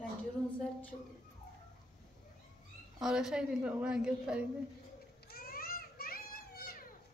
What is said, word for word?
رنجورون زرد شده. آره خیلی رنگت پریده.